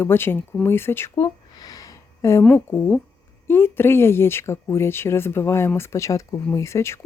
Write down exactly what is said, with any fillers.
глибоченьку мисочку, муку і три яєчка курячі розбиваємо спочатку в мисочку.